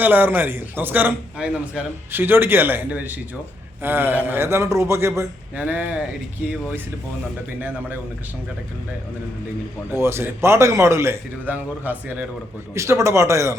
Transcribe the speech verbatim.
നമസ്കാരം. ഹായ്, നമസ്കാരം. ഷിജോടിക്കല്ലേ? എൻ്റെ പേര് ഷിജോ. ഏതാണ് ട്രൂപ്പൊക്കെ ഇപ്പൊ? ഞാൻ ഇടുക്കി വോയിസിൽ പോകുന്നുണ്ട്, പിന്നെ നമ്മുടെ ഉണ്ണികൃഷ്ണൻ കടക്കലിന്റെ ഒന്നിനും പോകുന്നുണ്ട്. പാട്ടൊക്കെ പാടൂല്ലേ? തിരുവിതാംകൂർ ഹാസ്യകലയുടെ കൂടെ പോയിട്ട്. ഇഷ്ടപ്പെട്ട പാട്ട് ഏതാണ്?